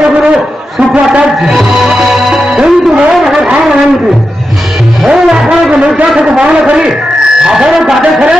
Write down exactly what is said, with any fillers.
supporters. Going to war and hand. All our men go to the wall of the other brother.